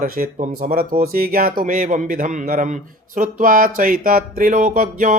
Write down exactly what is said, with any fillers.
त्वं समर्थोऽसि ज्ञातुमेवं विधं नरं श्रुत्वा चैतत्रिलोकज्ञो